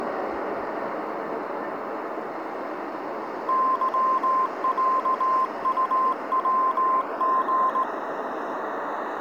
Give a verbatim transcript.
(no speech)